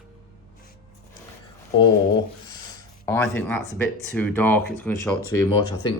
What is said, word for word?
Or I think that's a bit too dark. It's going to show up too much. I think